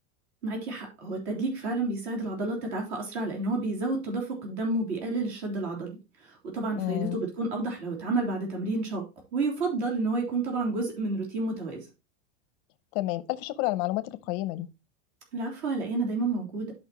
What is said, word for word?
معاكِ حق، هو التدليك فعلًا بيساعد العضلات تتعافى أسرع لإن هو بيزود تدفق الدم وبيقلل الشد العضلي، وطبعًا فايدته إمم. بتكون أوضح لو اتعمل بعد تمرين شاق، ويُفضّل إن هو يكون طبعًا جزء من روتين متوازن. تمام، ألف شكر على المعلومات القيّمة دي. العفو على إيه، أنا دايمًا موجودة.